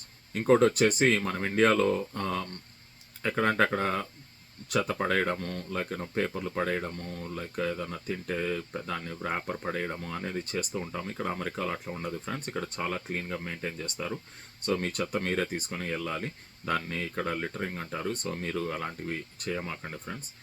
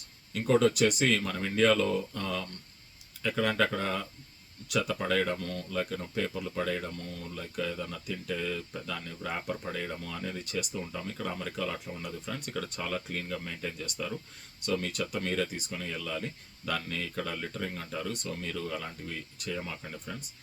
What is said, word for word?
ఇంకోటి వచ్చేసి మనం ఇండియాలో ఎక్కడంటే అక్కడ చెత్త పడేయడము, లైక్ యూనో పేపర్లు పడేయడము, లైక్ ఏదైనా తింటే దాన్ని ర్యాపర్ పడేయడము అనేది చేస్తూ ఉంటాము. ఇక్కడ అమెరికాలో అట్లా ఉండదు ఫ్రెండ్స్. ఇక్కడ చాలా క్లీన్గా మెయింటైన్ చేస్తారు. సో మీ చెత్త మీరే తీసుకొని వెళ్ళాలి. దాన్ని ఇక్కడ లిటరింగ్ అంటారు. సో మీరు అలాంటివి చేయమాకండి ఫ్రెండ్స్.